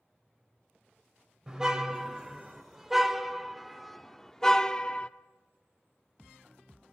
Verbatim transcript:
(no speech)